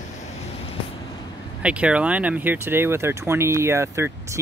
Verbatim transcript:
Hi Caroline, I'm here today with our twenty thirteen